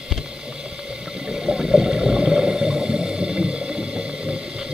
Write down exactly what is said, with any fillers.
(no speech)